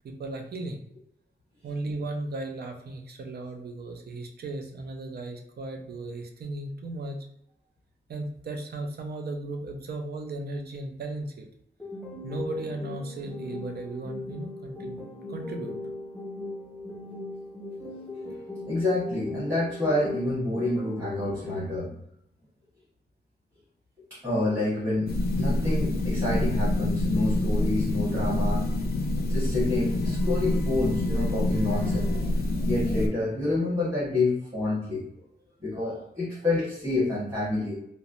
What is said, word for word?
People are healing. Only one guy laughing extra loud because he's stressed, another guy is quiet because he's thinking too much, and that's how somehow the group absorb all the energy and balance it. Nobody announces it, but everyone you know contribute. contribute. Exactly, and that's why even boring group hangouts matter. Uh, like when nothing exciting happens, no stories, no drama, just sitting, scrolling phones, you know, talking nonsense. Yet later, you remember that day fondly because it felt safe and familiar.